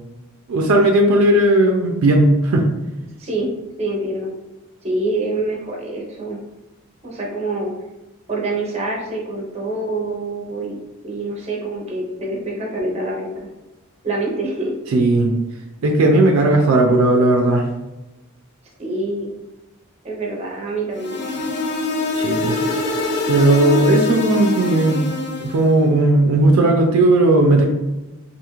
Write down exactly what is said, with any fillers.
usar mi tiempo libre bien. Sí, sí, entiendo. Sí, es mejor eso. O sea, como organizarse con todo y, y no sé, como que te despeja caleta la mente. La mente. Sí, es que a mí me carga estar apurado, la verdad. Sí, es verdad, a mí también. Sí. Pero eso como que fue un, un gusto hablar contigo, pero me, te-